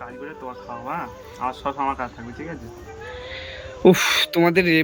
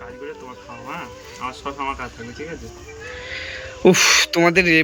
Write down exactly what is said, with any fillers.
উফ তোমাদের